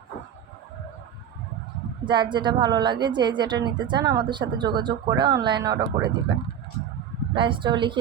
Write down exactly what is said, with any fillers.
যার যেটা ভালো লাগে, যে যেটা নিতে চান আমাদের সাথে যোগাযোগ করে অনলাইনে অর্ডার করে দিবেন। প্রাইসটাও লিখে